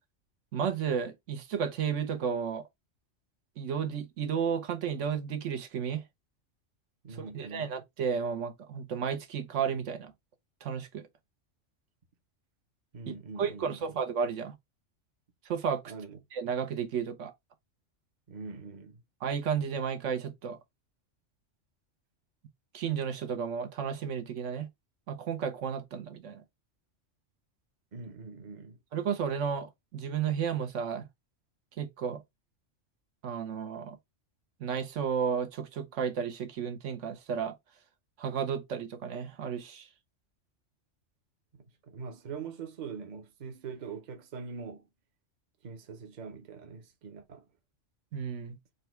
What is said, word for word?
まず、椅子とかテーブルとかを移動で、移動、簡単に移動できる仕組み、うん、そういうデザインになって、もうなんか、本当毎月変わるみたいな。楽しく。うん、うん、一個一個のソファーとかあるじゃん。ソファーくっつけて長くできるとか。うん、うん。ああいう感じで毎回ちょっと、近所の人とかも楽しめる的なね。あ、今回こうなったんだみたいな。うん、うん、うん。それこそ俺の自分の部屋もさ、結構、あの、内装をちょくちょく変えたりして気分転換したら、はかどったりとかね、あるし。確かにまあ、それは面白そうだよね。もう普通にするとお客さんにも決めさせちゃうみたいなね、好きな。うん。